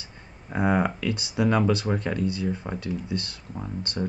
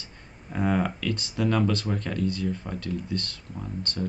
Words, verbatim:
uh, it's the numbers work out easier if I do this one. So